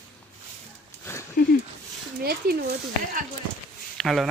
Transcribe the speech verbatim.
મેથી નું હતું હાલો